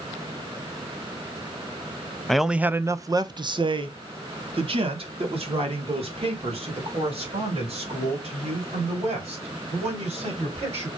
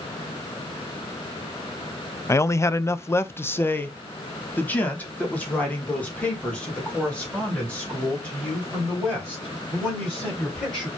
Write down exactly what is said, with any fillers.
I only had enough left to say, the gent that was writing those papers to the correspondence school to you from the West, the one you sent your picture